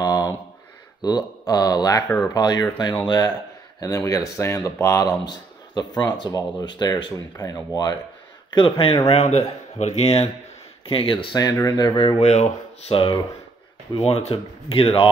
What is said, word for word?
um, uh, lacquer or polyurethane on that. And then we got to sand the bottoms, the fronts of all those stairs so we can paint them white. Could have painted around it, but again, can't get the sander in there very well. So we wanted to get it off.